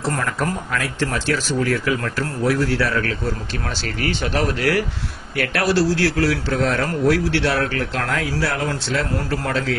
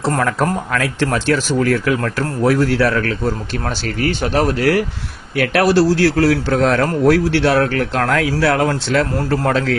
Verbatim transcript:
வணக்கம் அனைத்து மத்திய அரசு ஊழியர்கள் மற்றும் ஓய்வூதியதாரர்களுக்கு ஒரு முக்கியமான செய்தி. அதாவது எட்டாவது ஊதிய குழுவின் பிரகாரம் ஓய்வூதியதாரர்களுக்கான இந்த அலவன்ஸ்ல மூன்று மடங்கு